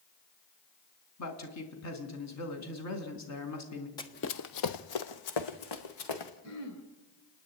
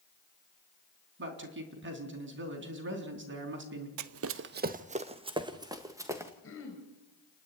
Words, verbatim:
But to keep the peasant in his village, his residence there must be...